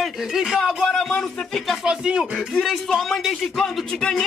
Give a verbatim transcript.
Então agora, mano, você fica sozinho. Virei sua mãe desde quando te ganhei.